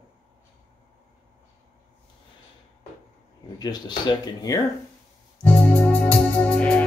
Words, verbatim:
Just a second here.